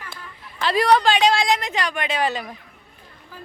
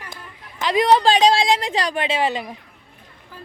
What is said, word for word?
अभी वो बड़े वाले में जाओ, बड़े वाले में।